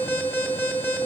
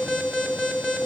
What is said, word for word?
(no speech)